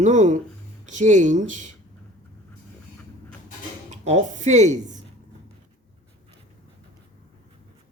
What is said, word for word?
No change of phase.